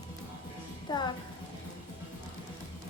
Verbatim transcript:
Так.